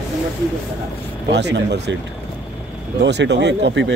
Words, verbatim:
पाँच number seat, दो seat होगी कॉपी पे।